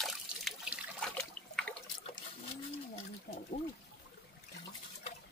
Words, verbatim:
Ui,